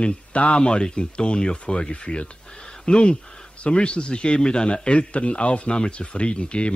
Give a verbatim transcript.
den damaligen Tonio vorgeführt. Nun, so müssen Sie sich eben mit einer älteren Aufnahme zufrieden geben.